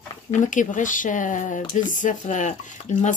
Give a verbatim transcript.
اللي ما كيبغيش بزاف الماء